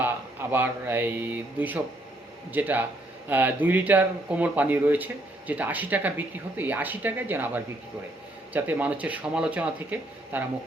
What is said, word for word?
আবার এই দুইশো যেটা দুই লিটার কোমল পানি রয়েছে যেটা আশি টাকা বিক্রি হতো, এই আশি টাকায় যেন আবার বিক্রি করে, যাতে মানুষের সমালোচনা থেকে তারা মুক্ত